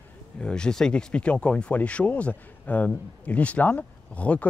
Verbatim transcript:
Euh, J'essaye d'expliquer encore une fois les choses. Euh, L'islam reconnaît